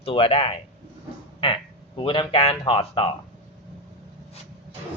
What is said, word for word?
ตัวได้อ่ะครูทำการถอดต่อ